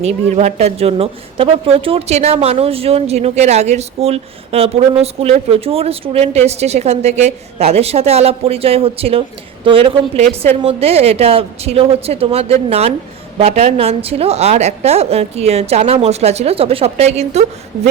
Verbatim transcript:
ভিড়ভাট্টার জন্য। তারপর প্রচুর চেনা মানুষজন, ঝিনুকের আগের স্কুল, পুরনো স্কুলের প্রচুর স্টুডেন্ট এসছে সেখান থেকে, তাদের সাথে আলাপ পরিচয় হচ্ছিল। তো এরকম প্লেটসের মধ্যে এটা ছিল হচ্ছে তোমাদের নান, বাটার নান ছিল, আর একটা কি চানা মশলা ছিল, তবে সবটাই কিন্তু